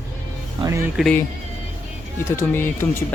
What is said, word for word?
आणि इकडे इथं तुम्ही तुमची